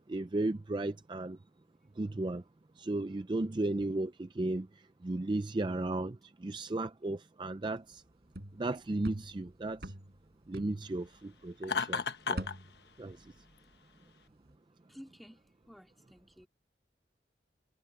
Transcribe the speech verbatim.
a very bright and good one. So you don't do any work again, you lazy around, you slack off, and that that limits you. That limits your full potential. Yeah, that's it. Okay. All right. Thank you.